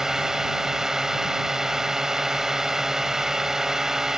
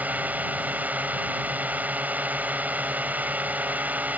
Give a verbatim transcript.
(no speech)